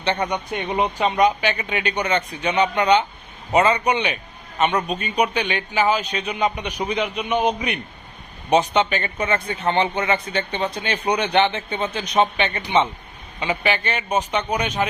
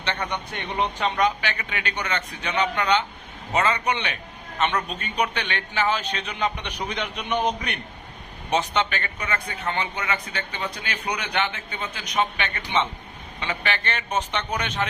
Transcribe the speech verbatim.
দেখা যাচ্ছে এগুলো হচ্ছে আমরা প্যাকেট রেডি করে রাখছি যেন আপনারা অর্ডার করলে আমরা বুকিং করতে লেট না হয়, সেজন্য আপনাদের সুবিধার জন্য অগ্রিম বস্তা প্যাকেট করে রাখছি, খামাল করে রাখছি। দেখতে পাচ্ছেন এই ফ্লোরে যা দেখতে পাচ্ছেন সব প্যাকেট মাল, মানে প্যাকেট বস্তা করে সারি